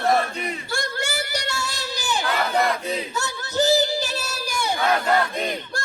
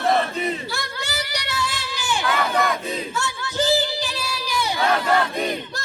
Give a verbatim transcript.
हम लेके रहेंगे आजादी, हम छीन के रहेंगे आजादी।